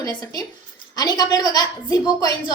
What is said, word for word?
होण्यासाठी. आणि एक आपल्याला बघा झिबो कॉइन जो